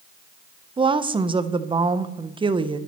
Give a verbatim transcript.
Blossoms of the balm of Gilead.